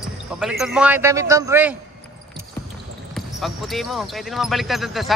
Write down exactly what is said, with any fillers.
Pabaliktad mo nga yung damit doon, pre. Pag puti mo, pwede naman baliktad doon.